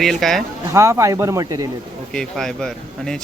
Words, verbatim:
Material काय आहे? हा फायबर मटेरियल येतो. Okay fibre. आणि